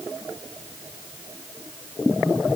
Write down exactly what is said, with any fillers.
(no speech)